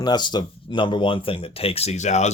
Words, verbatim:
And that's the number one thing that takes these out.